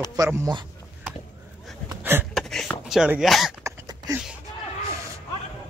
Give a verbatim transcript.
ऊपर अम्मा चढ़ गया।